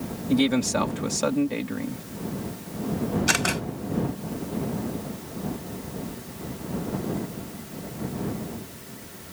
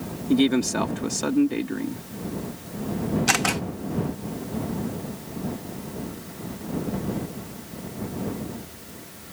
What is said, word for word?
He gave himself to a sudden daydream.